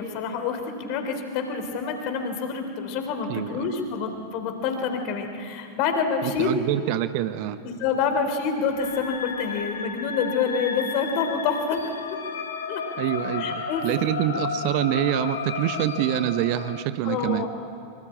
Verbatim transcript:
بصراحة أختي الكبيرة ما كانتش بتاكل السمك، فأنا من صغري كنت باشوفها ما أيوه، بتاكلوش أيوه. فبط فبطّلت أنا كمان. بعد أمّا أنتِ مشيت كمان كبرتِ على كده، آه. بالضبط، بعد ما مشيت دُقت السمك قُلت هي مجنونة دي والّا إيه؟ ده السمك طعمه تحفة. أيوه، أيوه. لقيتِ إن أنتِ متأثّرة إن هي آه ما بتاكلوش، فأنتِ أنا زيّها مش هاكله أنا كمان. آه.